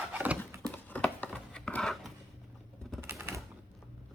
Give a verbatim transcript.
(no speech)